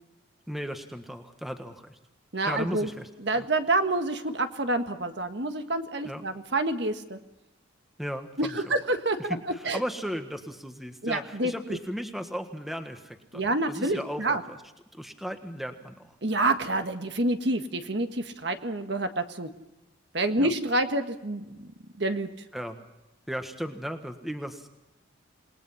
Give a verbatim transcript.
Ne, das stimmt auch. Da hat er auch recht. Na, Ja, da muss ich also, recht da geben. da da muss ich Hut ab vor deinem Papa sagen, muss ich ganz ehrlich Ja. sagen. Feine Geste. Ja, fand ich auch. Aber schön, dass du's so siehst. Ja, Ja, ich habe ich definitiv. für mich war's auch 'n Lerneffekt Ja, dann. Das ist ja natürlich, auch klar. etwas. St durch Streiten lernt man auch. Ja, klar, de definitiv, definitiv. Streiten gehört dazu. Wer Ja. nicht streitet, der lügt. Ja. Ja, stimmt, ne? Dass irgendwas